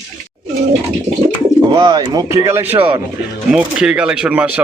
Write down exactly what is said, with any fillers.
ভাই মুখির collection মুখির collection মাশাআল্লাহ